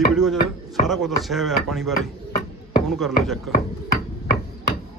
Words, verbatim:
Video 'ਚ ਸਾਰਾ ਕੁਝ ਦੱਸਿਆ ਹੋਇਆ ਪਾਣੀ ਬਾਰੇ, ਉਹਨੂੰ ਕਰ ਲਓ ਚੈੱਕ।